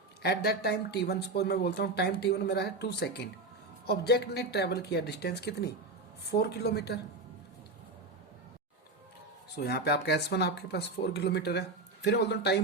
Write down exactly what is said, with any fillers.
At that time T one, suppose मैं बोलता हूँ टाइम टी वन मेरा है टू सेकेंड। ऑब्जेक्ट ने ट्रेवल किया डिस्टेंस कितनी, फोर किलोमीटर। सो so, यहाँ पे आपका एस वन आपके पास फोर किलोमीटर है। फिर बोलता हूँ टाइम